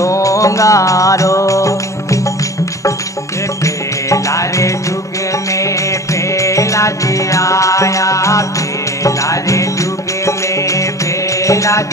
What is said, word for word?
गारो पहला रे युग में पहला जी आया, पहला रे युग में पहला